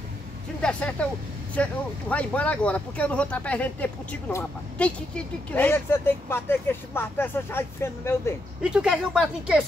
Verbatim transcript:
Se não der certo, eu, eu, tu vai embora agora, porque eu não vou estar perdendo tempo contigo não, rapaz. Tem que... Tem, tem que... É que você tem que bater com esse martelo, você sai enfiando no meu dente. E tu quer que eu bata em que?